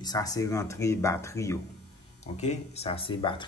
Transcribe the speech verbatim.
Ça c'est rentrée batterie. OK? Ça c'est batterie.